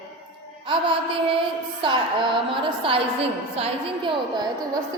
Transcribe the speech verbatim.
अब आते हैं सा, हमारा साइजिंग। साइजिंग क्या होता है, तो वस्तु